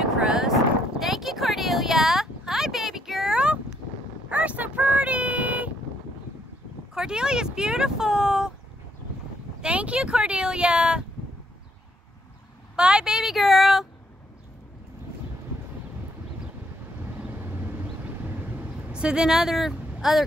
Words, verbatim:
Crows. Thank you, Cordelia. Hi, baby girl. You're so pretty. Cordelia's beautiful. Thank you, Cordelia. Bye, baby girl. So then other other